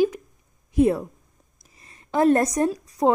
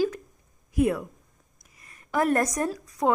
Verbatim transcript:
here. A lesson for